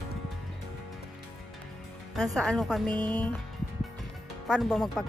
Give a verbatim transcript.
Nasa ano kami, paano ba magpag